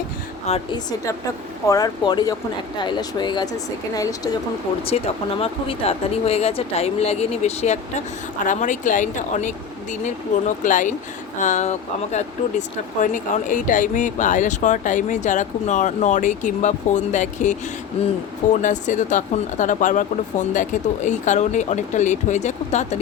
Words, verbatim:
আর এই সেটআপটা করার পরে যখন একটা আইল্যাশ হয়ে গেছে, সেকেন্ড আইল্যাশটা যখন করছি তখন আমার খুবই তাড়াতাড়ি হয়ে গেছে, টাইম লাগেনি বেশি একটা। আর আমার এই ক্লায়েন্টটা অনেক দিনের পুরনো ক্লায়েন্ট, আমাকে একটু ডিস্টার্ব করেনি, কারণ এই টাইমে আইল্যাশ করার টাইমে যারা খুব নড়ে কিংবা ফোন দেখে, ফোন আসছে তো তখন তারা বারবার করে ফোন দেখে, তো এই কারণে অনেকটা লেট হয়ে যায়, খুব তাড়াতাড়ি